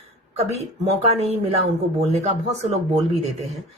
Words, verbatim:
कभी मौका नहीं मिला उनको बोलने का, बहुत से लोग बोल भी देते हैं,